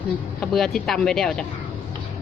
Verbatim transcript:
ข้าวเบื่อที่ตำไปแล้วจ้ะ